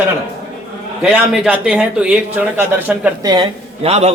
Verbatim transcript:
गया में जाते हैं तो एक चरण का दर्शन करते हैं। यहाँ